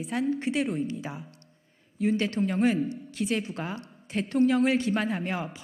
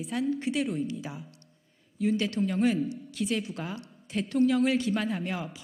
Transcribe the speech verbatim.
예산 그대로입니다. 윤 대통령은 기재부가 대통령을 기만하며